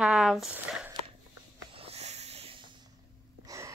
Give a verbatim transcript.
have